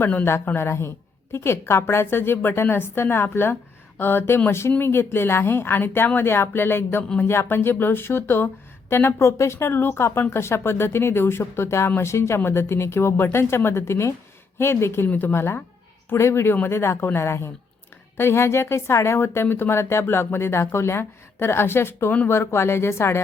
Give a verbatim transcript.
बनवून दाखवणार आहे। ठीक आहे, कापडाचं जे बटन असतं ना आपलं ते मशीन मी घेतलेलं आहे आणि त्यामध्ये आपल्याला एकदम म्हणजे आपण जे ब्लाऊज शिवतो त्यांना प्रोफेशनल लुक आपण कशा पद्धतीने देऊ शकतो त्या मशीनच्या मदतीने किंवा बटनच्या मदतीने हे देखील मी तुम्हाला पुढे व्हिडिओमध्ये दाखवणार आहे। तर ह्या ज्या काही साड्या होत्या मी तुम्हाला त्या ब्लॉगमध्ये दाखवल्या, तर अशा स्टोन वर्कवाल्या ज्या साड्या